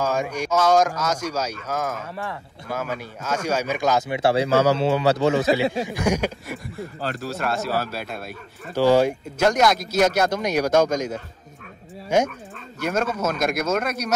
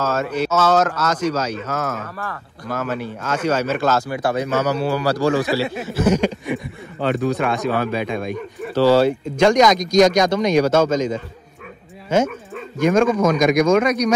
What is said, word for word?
और एक और आसी भाई, हाँ मामा नहीं आसी भाई मेरे क्लासमेट था भाई, मामा मुंह मत बोलो उसके लिए। और दूसरा आसी वहाँ बैठा है भाई। तो जल्दी आके किया क्या तुमने ये बताओ पहले इधर है, ये मेरे को फोन करके बोल रहा है कि मैं